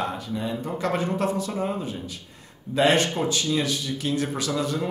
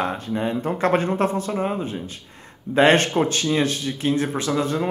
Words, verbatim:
né? Então acaba de não estar funcionando, gente. dez cotinhas de quinze por cento às vezes não